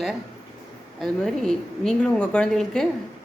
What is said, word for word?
அது மாதிரி நீங்களும் உங்கள் குழந்தைகளுக்கு